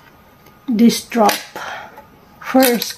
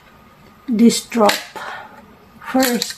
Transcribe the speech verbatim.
this drop first.